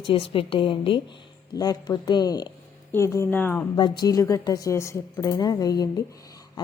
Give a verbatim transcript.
చేసి పెట్టేయండి. లేకపోతే ఏదైనా బజ్జీలు గట్రా చేసి ఎప్పుడైనా వేయండి.